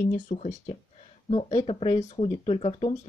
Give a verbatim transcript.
сухости. Но это происходит только в том случае,